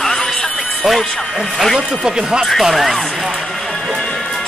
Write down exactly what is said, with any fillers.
Oh, I left the fucking hotspot on.